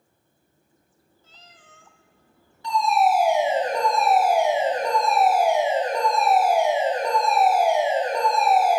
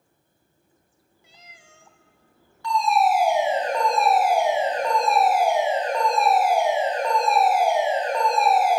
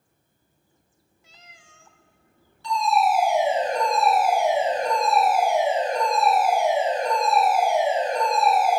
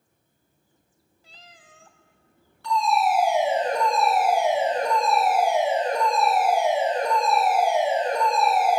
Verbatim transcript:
(no speech)